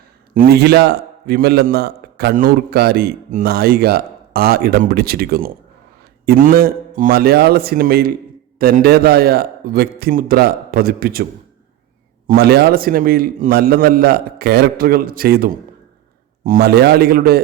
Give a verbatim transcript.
നിഖില വിമൽ എന്ന കണ്ണൂർക്കാരി നായിക ആ ഇടം പിടിച്ചിരിക്കുന്നു. ഇന്ന് മലയാള സിനിമയിൽ തൻ്റേതായ വ്യക്തിമുദ്ര പതിപ്പിച്ചും മലയാള സിനിമയിൽ നല്ല നല്ല ക്യാരക്ടറുകൾ ചെയ്തും മലയാളികളുടെ